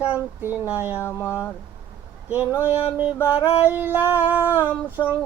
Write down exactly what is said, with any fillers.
শান্তি নাই আমার, কেন আমি বাড়াইলাম